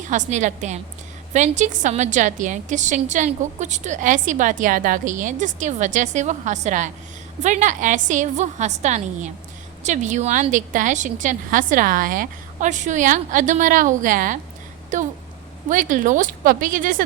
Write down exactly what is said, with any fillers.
हंसने लगते हैं। वेनचिंग समझ जाती है कि शिनचैन को कुछ तो ऐसी बात याद आ गई है जिसकी वजह से वो हंस रहा है, वरना ऐसे वो हंसता नहीं है। जब युआन देखता है शिनचैन हंस रहा है और शुयांग अधमरा हो गया है तो वो एक लोस्ट पपी के जैसे